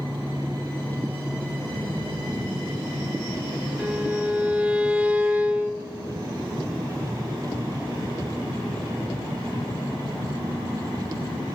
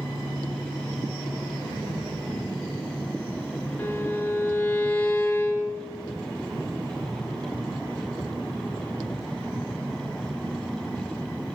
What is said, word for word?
(no speech)